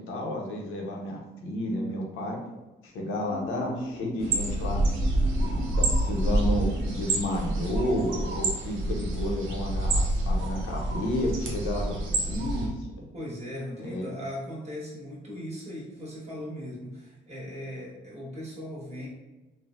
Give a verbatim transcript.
tal, às vezes levar minha filha, meu pai, chegar lá, dá cheio de gente lá, tá precisando, desmaiou, ou que brigou, levou uma garrafada na cabeça, chegaram à polícia. Pois é, Rodrigo, É, a- acontece muito isso aí que você falou mesmo. É, é, o pessoal vem.